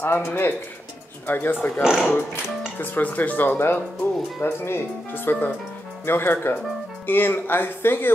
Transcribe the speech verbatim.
I'm Nick. I guess the guy who this presentation is all about. Ooh, that's me, just with a no haircut. And I think it